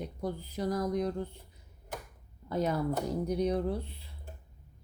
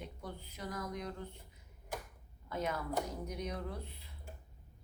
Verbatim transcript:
pozisyonu alıyoruz. Ayağımızı indiriyoruz.